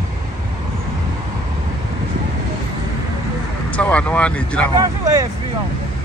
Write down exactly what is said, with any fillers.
Tawa no one is free.